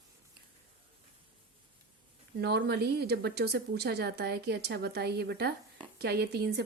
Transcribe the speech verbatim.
normally जब बच्चों से पूछा जाता है कि अच्छा बताइए बेटा क्या ये तीन से